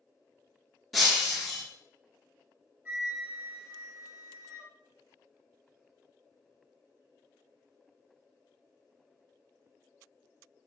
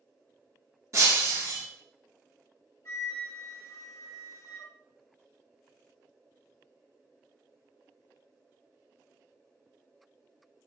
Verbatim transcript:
(no speech)